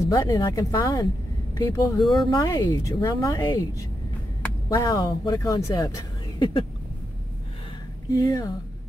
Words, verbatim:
button and I can find people who are my age, around my age. Wow, what a concept. Yeah.